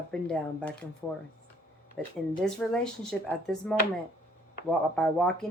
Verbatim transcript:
up and down, back and forth. But in this relationship, at this moment, by walking